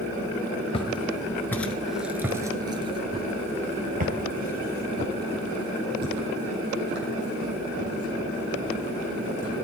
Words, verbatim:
(no speech)